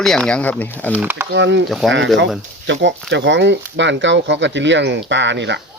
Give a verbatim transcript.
เลี้ยงยังครับนี่อันเจ้าของเดิมเพิ่นเจ้าของเจ้าของบ้านเก่าเขาก็จะเลี้ยงปลานี่แหละ